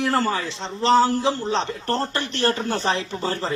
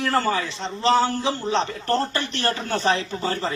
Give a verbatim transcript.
സർവാംഗം ഉള്ള total theatre എന്ന സാഹിബുമാർ പറയും.